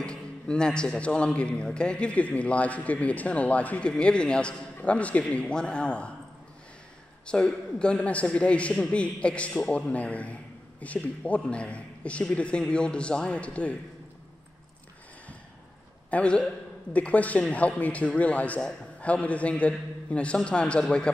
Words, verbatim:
and that's it. That's all I'm giving you, okay? You've given me life, you've given me eternal life, you've given me everything else, but I'm just giving you one hour. So going to Mass every day shouldn't be extraordinary. It should be ordinary. It should be the thing we all desire to do. And it was a, the question helped me to realize that. Helped me to think that, you know, sometimes I'd wake up